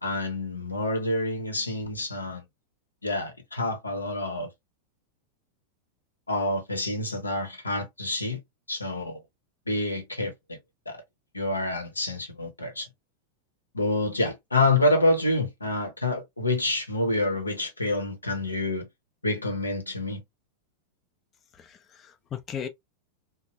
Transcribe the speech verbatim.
and murdering scenes, and yeah, it have a lot of of scenes that are hard to see. So be careful with that. You are a sensible person. But yeah, and what about you? Uh, ca which movie or which film can you recommend to me? Okay.